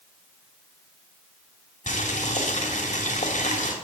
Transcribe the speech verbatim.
(no speech)